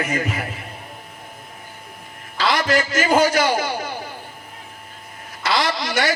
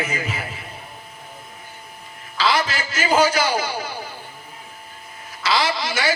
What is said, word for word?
नहीं भाई, आप एक्टिव हो जाओ, आप नए